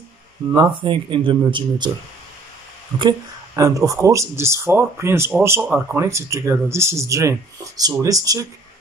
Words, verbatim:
nothing in the multimeter. Okay, and of course these four pins also are connected together. This is drain. So let's check